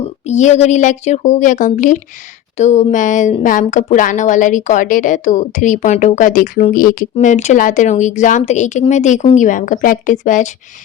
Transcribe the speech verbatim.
ये अगर ये लेक्चर हो गया कंप्लीट तो मैं मैम का पुराना वाला रिकॉर्डेड है तो थ्री पॉइंट ओ का देख लूँगी, एक एक मैं चलाते रहूँगी एग्ज़ाम तक, एक एक मैं देखूँगी मैम का प्रैक्टिस बैच।